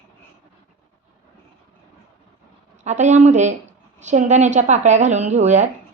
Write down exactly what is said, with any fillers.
आता यामध्ये शेंगदाण्याच्या पाकळ्या घालून घेऊयात.